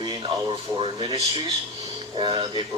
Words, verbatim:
in our foreign ministries. Uh, they